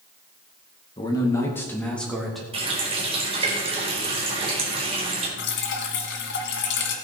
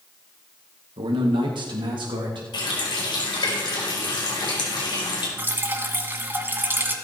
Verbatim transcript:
There were no knights to mask art.